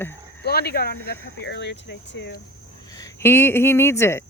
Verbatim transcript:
Blondie got onto that puppy earlier today too. He he needs it.